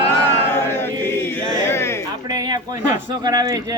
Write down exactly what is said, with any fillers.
આપણે અહીંયા કોઈ નાસ્તો કરાવે છે,